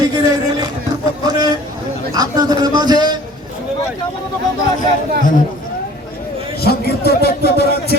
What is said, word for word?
আপনাদের মাঝে সংক্ষিপ্ত বক্তব্য রাখছে